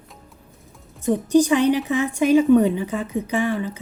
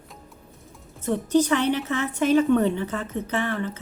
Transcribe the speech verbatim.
สูตรที่ใช้นะคะใช้หลักหมื่นนะคะคือเก้านะคะ